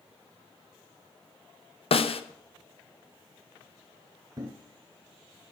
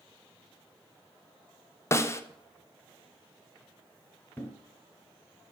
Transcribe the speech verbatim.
(no speech)